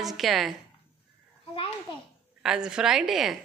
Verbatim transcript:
आज क्या है? फ्राइडे। आज फ्राइडे है।